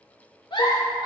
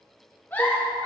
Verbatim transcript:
(no speech)